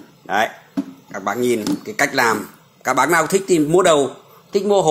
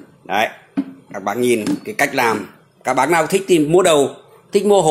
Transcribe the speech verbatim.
Đấy, các bác nhìn cái cách làm. Các bác nào thích thì mua đầu, thích mua hộp